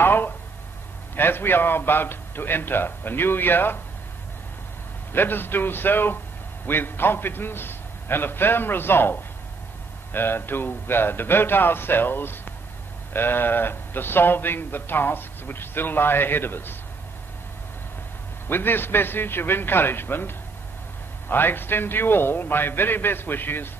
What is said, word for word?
Now, as we are about to enter a new year, let us do so with confidence and a firm resolve uh, to uh, devote ourselves uh, to solving the tasks which still lie ahead of us. With this message of encouragement, I extend to you all my very best wishes